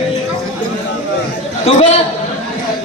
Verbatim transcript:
तू का